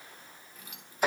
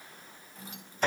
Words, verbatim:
(no speech)